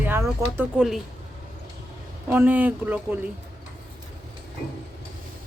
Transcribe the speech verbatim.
আরো কত কলি, অনেকগুলো কলি।